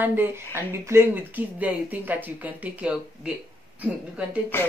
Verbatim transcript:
Sunday and be playing with kids there, you think that you can take care of get, you can take care of